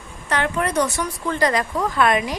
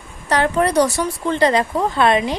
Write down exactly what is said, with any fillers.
তারপরে দশম স্কুলটা দেখো, হার্নেট।